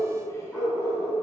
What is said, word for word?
(no speech)